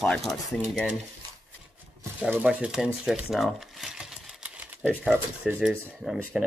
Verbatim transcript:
tripod thing again. So I have a bunch of thin strips now. I just cut up with scissors, and I'm just gonna